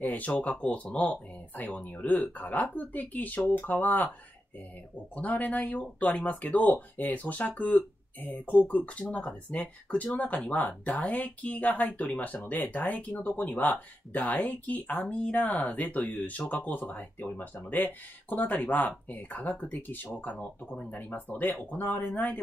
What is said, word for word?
えー、消化酵素の、えー、作用による科学的消化は、えー、行われないよとありますけど、えー、咀嚼、えー、口腔、口の中ですね。口の中には唾液が入っておりましたので、唾液のとこには唾液アミラーゼという消化酵素が入っておりましたので、このあたりは、えー、科学的消化のところになりますので、行われないで